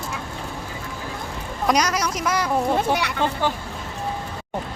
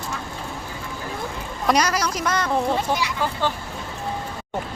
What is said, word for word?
คนนี้ให้น้องชิมบ้างโอ้โห